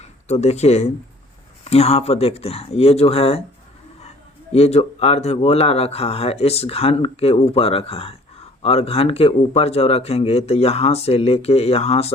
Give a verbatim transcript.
तो देखिए यहाँ पर देखते हैं, ये जो है ये जो अर्धगोला रखा है इस घन के ऊपर रखा है, और घन के ऊपर जब रखेंगे तो यहाँ से लेके यहाँ